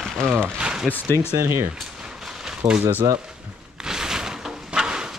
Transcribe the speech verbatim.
Oh, it stinks in here. Close this up.